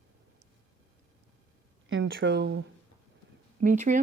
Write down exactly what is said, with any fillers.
Intrometrium.